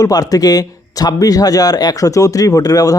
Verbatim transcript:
পার্থীকে ছাব্বিশ হাজার একশো চৌত্রিশ ভোটের ব্যবধান